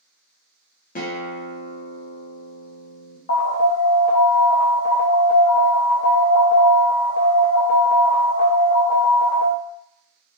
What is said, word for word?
(no speech)